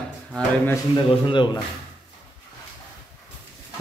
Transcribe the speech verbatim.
আর এই মেশিনটা গোসল দেবো না।